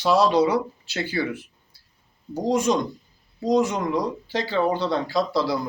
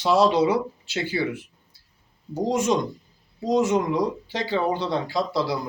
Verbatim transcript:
sağa doğru çekiyoruz. Bu uzun. Bu uzunluğu tekrar ortadan katladığımız